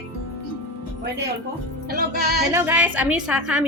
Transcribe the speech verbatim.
Hello guys. Hello guys, আমি চাহ খাম